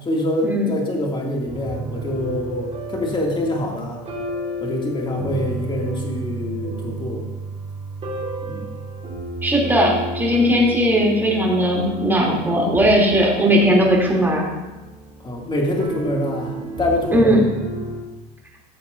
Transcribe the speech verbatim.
所以说在这个环境里面，我就特别现在天气好了，我就基本上会一个人去徒步。是的，最近天气非常的暖和，我也是，我每天都会出门。哦，每天都出门啊？待得住？嗯。